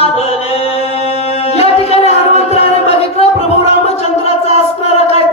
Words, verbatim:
या ठिकाणी हनुमंतराने बघितलं प्रभू रामचंद्राचा असणारा काय